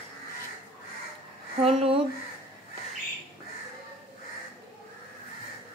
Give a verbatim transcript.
হলুদ,